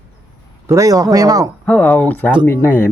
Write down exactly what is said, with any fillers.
ตัวได้ออกไม่เมาเขาเอาสามมิตรใน